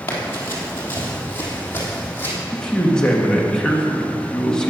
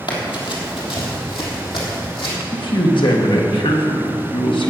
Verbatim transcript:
If you examine that carefully, you will see